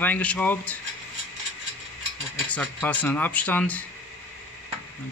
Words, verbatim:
reingeschraubt, auf exakt passenden Abstand. Dann